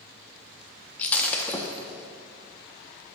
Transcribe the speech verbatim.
(no speech)